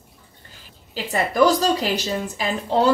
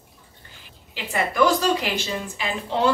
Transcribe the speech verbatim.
It's at those locations and only